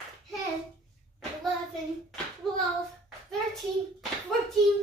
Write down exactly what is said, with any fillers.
ten, eleven, twelve, thirteen, fourteen,